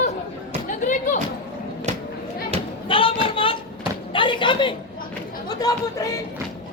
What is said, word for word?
negeriku. Salam hormat dari kami, putra-putri